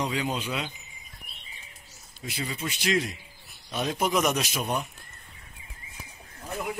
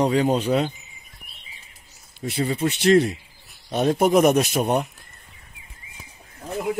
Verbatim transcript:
Panowie, może byśmy wypuścili, ale pogoda deszczowa. Ale